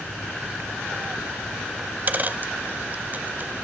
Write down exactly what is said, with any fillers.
(no speech)